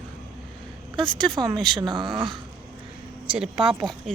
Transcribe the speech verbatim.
கஸ்ட் ஃபார்மேஷனா? சரி பார்ப்போம்.